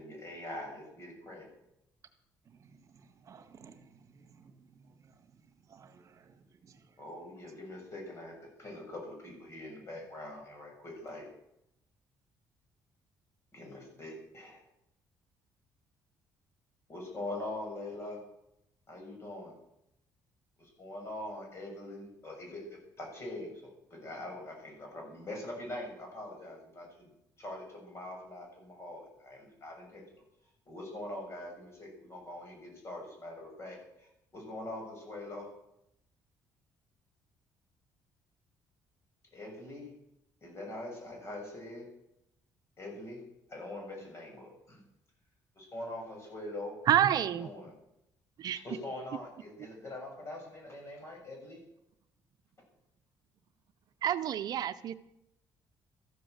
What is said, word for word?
Your A I, let's get it cracking. Oh yeah, give me a second. I have to ping a couple of people here in the background here right quick, like. Give me a sec. What's going on, Layla? How you doing? What's going on, Evelyn? Or even Pache? So, but I, I don't. I can't. I'm probably messing up your name. I apologize if I just charge it to my mouth and not to my heart. I am not intentional. But what's going on, guys? Give me a second. We're gonna go ahead and get started. As a matter of fact, what's going on, Consuelo? Evelyn? Is that how it's how I say it? Evelyn? I don't want to mess your name up. What's going on, Consuelo? Hi. What's going on? Is, is, did I not pronounce your name, name right? Evelyn? Evelyn, yes. You...